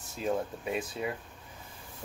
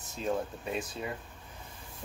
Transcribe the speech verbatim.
seal at the base here.